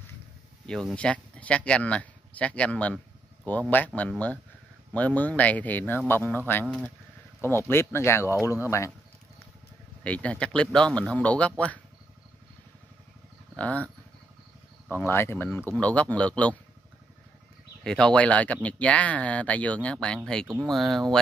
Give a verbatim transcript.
vườn sát sát ganh nè, sát ganh mình của ông bác mình mới mới mướn đây thì nó bông nó khoảng có một clip nó ra gộ luôn các bạn. Thì chắc clip đó mình không đổ gốc quá. Đó. Còn lại thì mình cũng đổ gốc một lượt luôn. Thì thôi quay lại cập nhật giá tại vườn các bạn, thì cũng quay